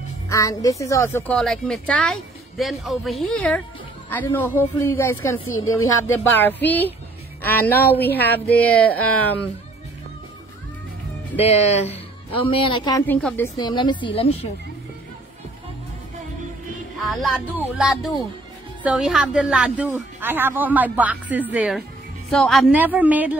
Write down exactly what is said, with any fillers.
and this is also called like mithai. Then over here, I don't know, hopefully you guys can see, there we have the barfi, and now we have the um the oh man, I can't think of this name. Let me see, let me show. Uh, ladu, ladu. So we have the ladu. I have all my boxes there. So I've never made